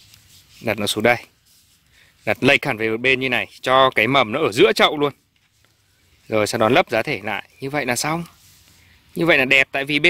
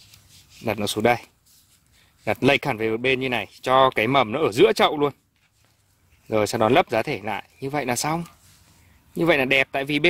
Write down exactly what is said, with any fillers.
Đặt nó xuống đây. Đặt lệch hẳn về một bên như này, cho cái mầm nó ở giữa chậu luôn. Rồi sau đó lấp giá thể lại. Như vậy là xong. Như vậy là đẹp, tại vì bên